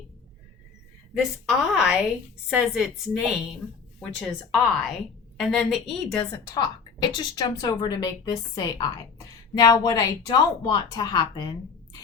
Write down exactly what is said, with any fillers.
This I says its name, which is I, and then the E doesn't talk. It just jumps over to make this say I. Now, what I don't want to happen